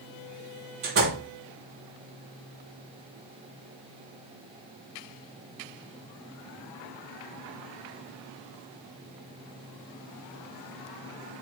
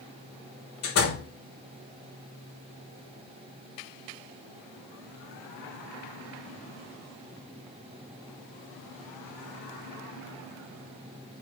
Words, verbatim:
(no speech)